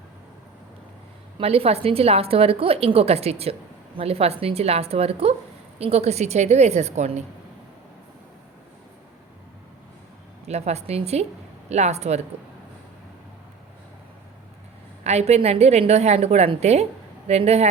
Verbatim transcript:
మళ్ళీ ఫస్ట్ నుంచి లాస్ట్ వరకు ఇంకొక స్టిచ్, మళ్ళీ ఫస్ట్ నుంచి లాస్ట్ వరకు ఇంకొక స్టిచ్ అయితే వేసేసుకోండి. ఇలా ఫస్ట్ నుంచి లాస్ట్ వరకు అయిపోయిందండి. రెండో హ్యాండ్ కూడా అంతే. రెండో హ్యాండ్